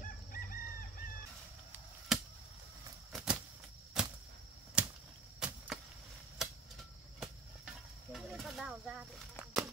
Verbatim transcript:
Cái đào ra